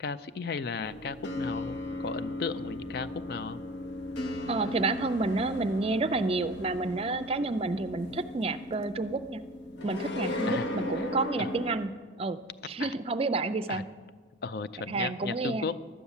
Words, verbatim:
Ca sĩ hay là ca khúc nào? Có ấn tượng với những ca khúc nào không? Ờ, thì bản thân mình á, mình nghe rất là nhiều mà mình á, cá nhân mình thì mình thích nhạc ờ, Trung Quốc nha. Mình thích nhạc Trung Quốc, À, mình cũng có nghe nhạc tiếng Anh. Ừ, không biết bạn thì sao? à, ờ, Bạn chuẩn nhạc Hàn cũng nhạc Trung nghe. Quốc.